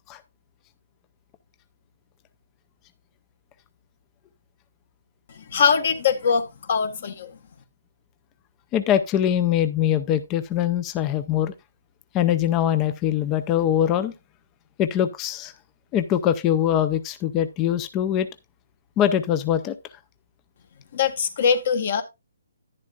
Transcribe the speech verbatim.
How did that work out for you? It actually made me a big difference. I have more energy now and I feel better overall. It looks it took a few uh, weeks to get used to it, but it was worth it. That's great to hear.